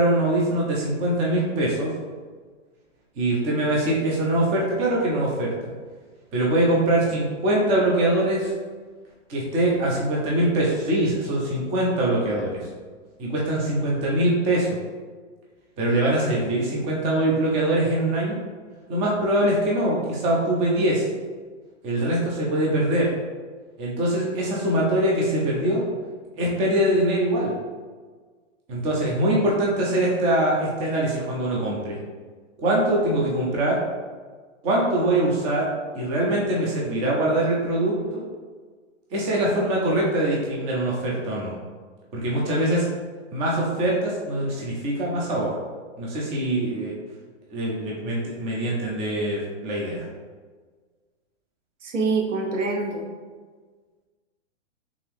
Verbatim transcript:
un audífono de cincuenta mil pesos y usted me va a decir, ¿eso no es oferta? Claro que no es oferta, pero puede comprar cincuenta bloqueadores que estén a cincuenta mil pesos. Sí, son cincuenta bloqueadores y cuestan cincuenta mil pesos, pero ¿le van a servir cincuenta bloqueadores en un año? Lo más probable es que no, quizá ocupe diez, el resto se puede perder. Entonces esa sumatoria que se perdió es pérdida de dinero igual. Entonces es muy importante hacer esta, este análisis cuando uno compre. ¿Cuánto tengo que comprar? ¿Cuánto voy a usar? ¿Y realmente me servirá guardar el producto? Esa es la forma correcta de discriminar una oferta o no. Porque muchas veces más ofertas no significa más ahorro. No sé si eh, eh, me, me di a entender la idea. Sí, comprendo.